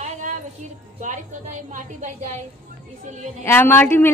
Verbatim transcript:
बारिश होता है, माटी बह जाए, इसीलिए नहीं। माटी में